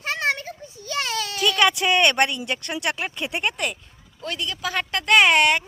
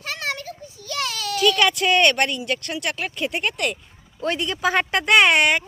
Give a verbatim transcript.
ঠিক আছে, এবার ইঞ্জেকশন চকলেট খেতে খেতে ওইদিকে পাহাড়টা দেখ।